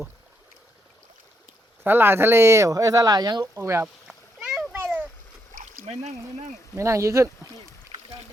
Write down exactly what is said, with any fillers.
สลายทะเลเฮ้ยสลายยังออกแบบนั่งไปเลยไม่นั่งไม่นั่งไม่นั่งยืนขึ้น